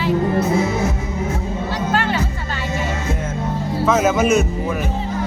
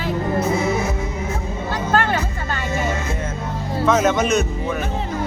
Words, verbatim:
มันฟังแล้วมันสบายใจฟังแล้วมันลื่นหูเลย